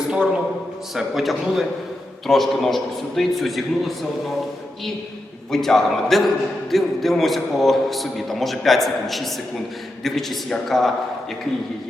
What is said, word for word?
сторону, все, потягнули, трошки ножку сюди, цю зігнули все одно і витягуємо. Див, див, дивимося по собі, там, може п'ять секунд, шість секунд, дивлячись, яка, який є.